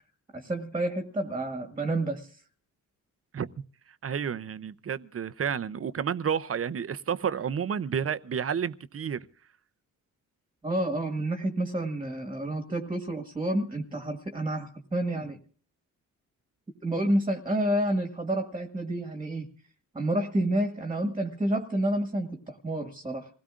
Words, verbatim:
اسافر في اي حته ابقى بنام بس. ايوه يعني بجد فعلا، وكمان راحة، يعني السفر عموما بيرا- بيعلم كتير. اه اه، من ناحيه مثلا آه، انا قلت لك الاقصر واسوان، انت حرفيا انا حرفيا يعني بقول مثلا اه يعني الحضاره بتاعتنا دي يعني ايه. اما رحت هناك انا قلت، انا اكتشفت ان انا مثلا كنت حمار الصراحه.